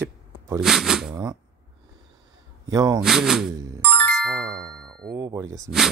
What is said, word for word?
십 버리겠습니다. 영, 일, 사, 오 버리겠습니다.